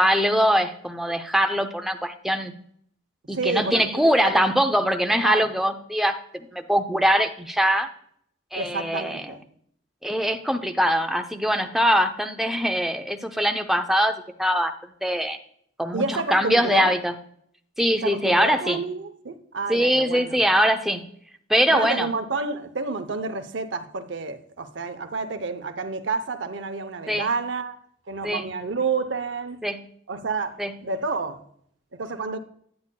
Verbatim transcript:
algo es como dejarlo por una cuestión y sí, que no bueno, tiene cura tampoco, porque no es algo que vos digas, me puedo curar y ya. Exactamente. Eh, es complicado, así que bueno, estaba bastante, eh, eso fue el año pasado, así que estaba bastante, con muchos cambios de hábitos. Sí, sí, sí, ahora sí. Sí, ah, sí, bueno, sí, bueno. sí, ahora sí. Pero bueno. Tengo un, montón, tengo un montón de recetas, porque, o sea, acuérdate que acá en mi casa también había una vegana, sí, que no sí. comía gluten, sí. o sea, sí. de todo. Entonces cuando